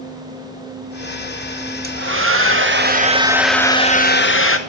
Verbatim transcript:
(no speech)